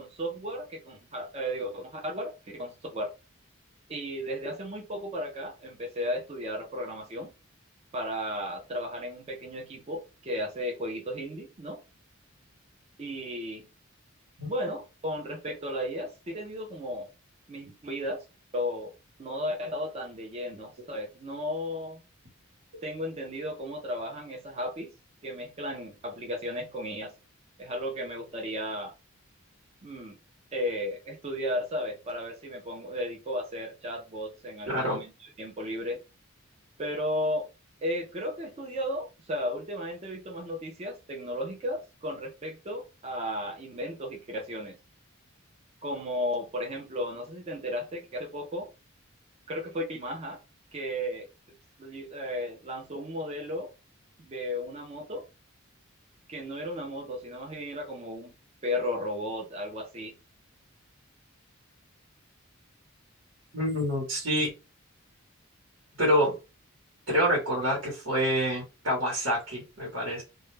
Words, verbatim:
software que con, eh, digo, con hardware que con software. Y desde hace muy poco para acá empecé a estudiar programación para trabajar en un pequeño equipo que hace jueguitos indie, ¿no? Y bueno, con respecto a la I A, sí he tenido como mis vidas, pero no he estado tan de lleno, ¿sabes? No tengo entendido cómo trabajan esas A P Is que mezclan aplicaciones con I As. Es algo que me gustaría mm, eh, estudiar, ¿sabes? Para ver si me pongo, dedico a hacer chatbots en algún claro. momento de tiempo libre. Pero eh, creo que he estudiado, o sea, últimamente he visto más noticias tecnológicas con respecto a inventos y creaciones. Como, por ejemplo, no sé si te enteraste que hace poco, creo que fue Yamaha, que eh, lanzó un modelo de una moto que no era una moto, sino más bien era como un perro robot, algo así. Mm, sí, pero creo recordar que fue Kawasaki, me parece.